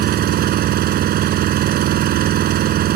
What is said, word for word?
(no speech)